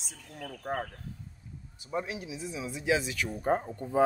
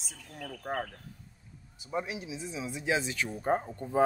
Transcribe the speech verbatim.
Sirikumurukaga. So bado engine zizi zino zijja zikyuka okuva